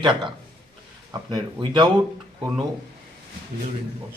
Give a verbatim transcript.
টাকা আপনার উইদাউট কোনো